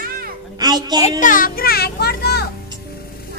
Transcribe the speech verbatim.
I can talk record though.